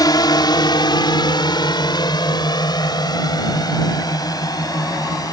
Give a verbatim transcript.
(no speech)